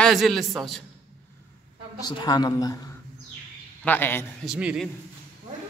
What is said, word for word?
حاجين للصوت. سبحان الله، رائعين جميلين.